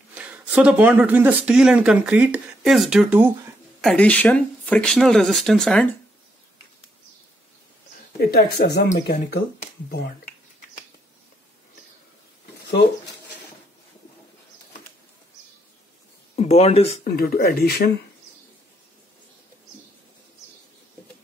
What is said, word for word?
So the bond between the steel and concrete is due to addition, frictional resistance, and it acts as a mechanical bond. So bond is due to addition,